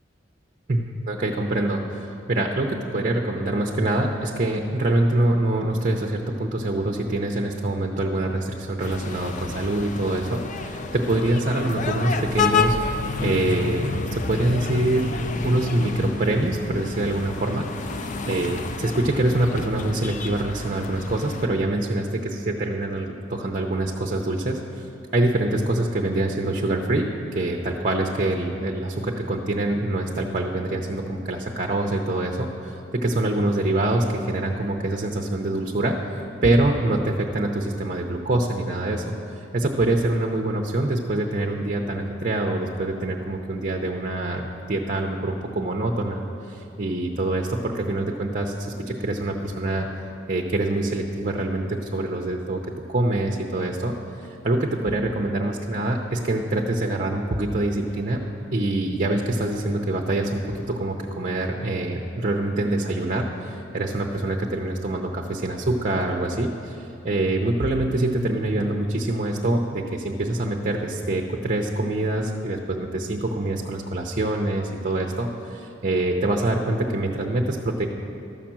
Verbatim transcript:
Mm, okey, comprendo. Mira, algo que te podría recomendar más que nada es que realmente no no no estoy hasta cierto punto seguro si tienes en este momento alguna restricción relacionada con salud y todo eso. Te podrías dar a lo mejor unos pequeños, eh, se podría decir, unos micropremios, por decirlo de alguna forma. Eh, se escucha que eres una persona muy selectiva relacionada a algunas cosas, pero ya mencionaste que sí se terminan antojando algunas cosas dulces. Hay diferentes cosas que vendrían siendo sugar free, que tal cual es que el, el azúcar que contienen no es tal cual vendría siendo como que la sacarosa y todo eso, de que son algunos derivados que generan como que esa sensación de dulzura, pero no te afectan a tu sistema de glucosa ni nada de eso. Esa podría ser una muy buena opción después de tener un día tan ajetreado, después de tener como que un día de una dieta a lo mejor un poco monótona y todo esto, porque al final de cuentas se escucha que eres una persona eh, que eres muy selectiva realmente sobre los de lo que tú comes y todo esto. Algo que te podría recomendar más que nada es que trates de agarrar un poquito de disciplina y ya ves que estás diciendo que batallas un poquito como que comer, eh, realmente en desayunar. Eres una persona que terminas tomando café sin azúcar, algo así. Eh, muy probablemente sí te termina ayudando muchísimo esto de que si empiezas a meter este, tres comidas y después metes cinco comidas con las colaciones y todo esto, eh, te vas a dar cuenta que mientras metas proteína